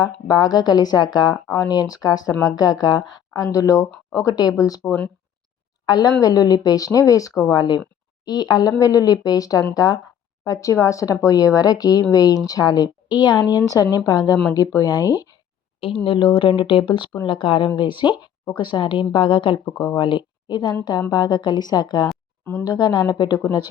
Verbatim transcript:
బాగా కలిసాక ఆనియన్స్ కాస్త మగ్గాక అందులో ఒక టేబుల్ స్పూన్ అల్లం వెల్లుల్లి పేస్ట్ని వేసుకోవాలి. ఈ అల్లం వెల్లుల్లి పేస్ట్ అంతా పచ్చి వాసన పోయే వరకు వేయించాలి. ఈ ఆనియన్స్ అన్నీ బాగా మగ్గిపోయాయి. ఇందులో రెండు టేబుల్ స్పూన్ల కారం వేసి ఒకసారి బాగా కలుపుకోవాలి. ఇదంతా బాగా కలిసాక ముందుగా నానబెట్టుకున్న